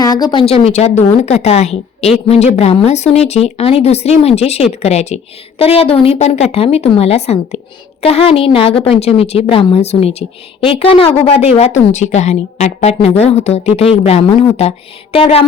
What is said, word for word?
नागपंचमीच्या दोन कथा आहे, एक म्हणजे ब्राह्मण सुनेची आणि दुसरी म्हणजे शेतकऱ्याची। तर या दोन्ही पण कथा मी तुम्हाला सांगते। कहाणी नागपंचमीची ब्राह्मण सुनेची। एका नागोबा देवा तुमची कहाणी। आटपाट नगर होतं, तिथे एक ब्राह्मण होता। त्या ब्राह्मण